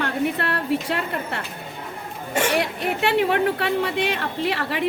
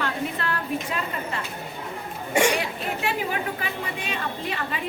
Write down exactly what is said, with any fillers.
मागणीचा विचार करता येत्या निवडणुकांमध्ये आपली आघाडी